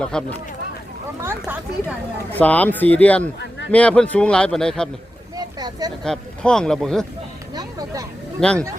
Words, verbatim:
แล้วครับนี่ประมาณสามสี่เดือนสามสี่เดือนแม่เพิ่นสูงหลายปานใดครับนี่เมตรแปดเซนนะครับท้องแล้วบ่เหรอยังบ่จ้ะยัง